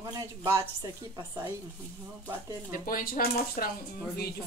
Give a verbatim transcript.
Quando a gente bate isso aqui pra sair, vamos bater não. Depois a gente vai mostrar um, um vídeo